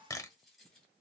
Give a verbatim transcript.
(no speech)